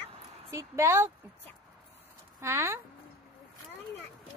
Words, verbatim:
Seatbelt? Ha?